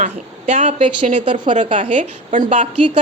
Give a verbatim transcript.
आहे, त्या अपेक्षेने तर फरक आहे, पण बाकी